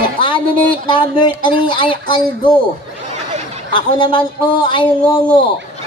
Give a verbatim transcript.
Candidate number three ay kalbo. Ako naman po ay ngongo.